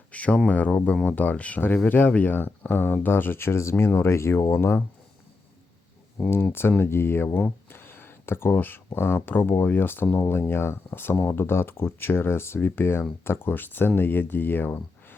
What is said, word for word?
Що ми робимо далі? Перевіряв я навіть через зміну регіону. Це не дієво. Також а, пробував я встановлення самого додатку через ві пі ен. Також це не є дієвим.